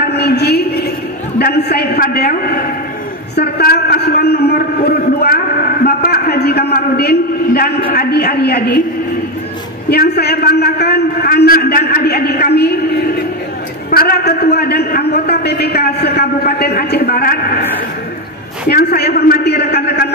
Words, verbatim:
Armiji dan Said Fadel, serta paslon nomor urut dua Bapak Haji Kamarudin dan Adi Aryadi. Yang saya banggakan, anak dan adik-adik kami, para ketua dan anggota P P K se-Kabupaten Aceh Barat. Yang saya hormati rekan-rekan